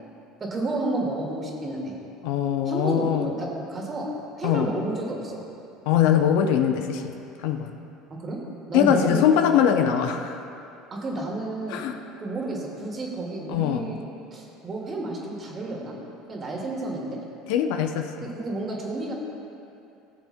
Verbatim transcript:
그러니까 그거 한번 먹어보고 싶기는 해. 한 번도 못 먹어. 어. 딱 가서 회를 어. 먹은 적이 없어. 어 나는 먹어본 적 있는데 스시 한 번. 아 그래? 나는 회가 진짜 먹어본 손바닥만하게 나와. 아 근데 나는 그 모르겠어. 굳이 거기 어. 뭐 회 맛이 좀 다르려나? 그냥 날 생선인데? 되게 맛있었어. 근데 뭔가 조미가